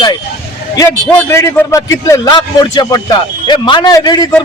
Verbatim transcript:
एक बोट रेडी करपाक कितले लाख मोडचे पडटा, हे मानाय रेडी कर